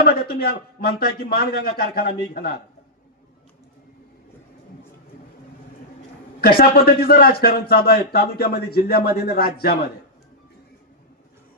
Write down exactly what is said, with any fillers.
मध्ये तुम्ही म्हणताय की मानगंगा कारखाना मी घेणार, कशा पद्धतीचं राजकारण चालू आहे तालुक्यामध्ये, जिल्ह्यामध्ये आणि राज्यामध्ये?